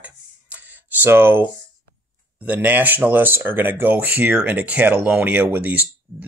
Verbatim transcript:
So the nationalists are going to go here into Catalonia with these